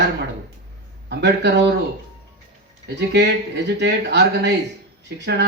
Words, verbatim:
ತಯಾರು ಮಾಡೋದು. ಅಂಬೇಡ್ಕರ್ ಅವರು ಎಜುಕೇಟ್ ಎಜುಟೇಟ್ ಆರ್ಗನೈಸ್ ಶಿಕ್ಷಣ